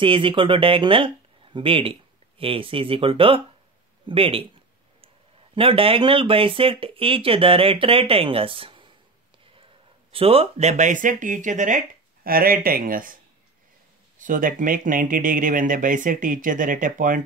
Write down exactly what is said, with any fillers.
C is equal to diagonal B D. A C is equal to B D. Now diagonal bisect each other at right angles. So they bisect each other at right angles. So that make ninety degree when they bisect each other at a point